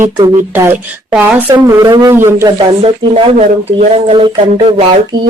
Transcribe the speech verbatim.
விட்டாய். பாசம், உறவு என்ற பந்தத்தினால் வரும் துயரங்களை கண்டு வாழ்க்கையை